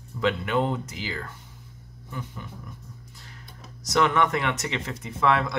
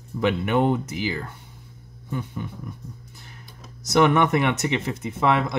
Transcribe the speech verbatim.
but no deer. So nothing on ticket fifty-five.